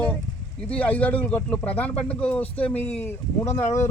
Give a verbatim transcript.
ఇది ఐదు అడుగులు గట్లు ప్రధాన పంటకు వస్తే మీ మూడు వందల అరవై